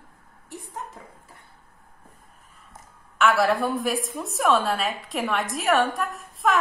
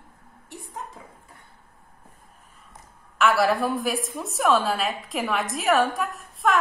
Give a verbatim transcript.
está pronta. Agora vamos ver se funciona, né? Porque não adianta